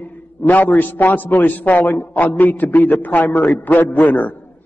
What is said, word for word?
Now the responsibility is falling on me to be the primary breadwinner.